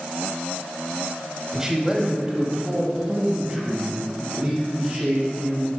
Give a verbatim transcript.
And she led him to a tall plane tree, leaf-shaped in